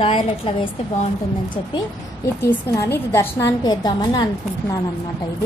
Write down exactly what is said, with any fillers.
రాయలు ఎట్లా వేస్తే బాగుంటుందని చెప్పి ఇది తీసుకున్నాను. ఇది దర్శనానికి వేద్దామని అనుకుంటున్నాను అనమాట. ఇది